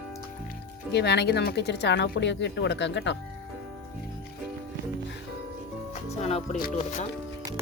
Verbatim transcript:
ഇനി വേണമെങ്കിൽ നമുക്ക് ഇച്ചിരി ചാണകപ്പൊടിയൊക്കെ ഇട്ട് കൊടുക്കാം കേട്ടോ. ചാണകപ്പൊടി ഇട്ട് കൊടുക്കാം.